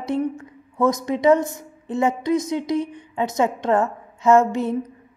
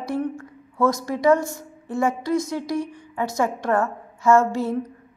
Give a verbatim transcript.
Hospitals, electricity, et cetera have been